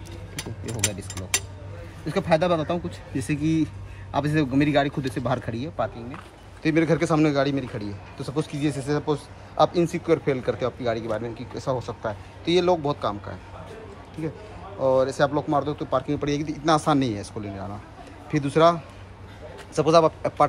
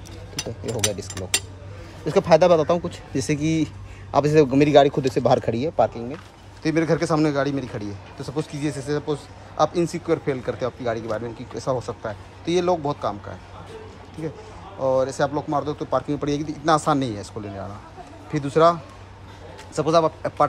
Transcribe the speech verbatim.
ठीक है, ये हो गया डिस्क लॉक। इसका फ़ायदा बताता हूँ कुछ, जैसे कि आप जैसे मेरी गाड़ी खुद से बाहर खड़ी है पार्किंग में, तो मेरे घर के सामने गाड़ी मेरी खड़ी है, तो सपोज़ कीजिए जैसे सपोज़ आप इनसिक्योर फील करते हो आपकी गाड़ी के बारे में कि ऐसा हो सकता है, तो ये लॉक बहुत काम का है। ठीक है, और ऐसे आप लॉक मार दो तो पार्किंग में पड़ जाएगी, तो इतना आसान नहीं है इसको लेने आना। फिर दूसरा, सपोज़ आप